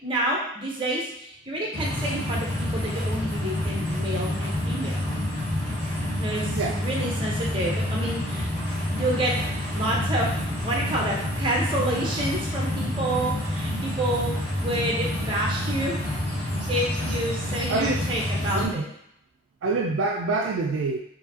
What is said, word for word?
Now, these days, you really can't say in front of people that you only believe in male and female. You know, it's yeah. really sensitive. I mean, you'll get lots of, what do you call that, cancellations from people. People would bash you if you say I mean, anything about it. I mean, back back in the day,